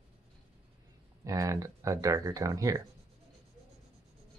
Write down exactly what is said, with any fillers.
and a darker tone here.